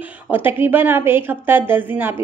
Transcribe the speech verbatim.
और तकरीबन आप एक हफ्ता दस दिन आप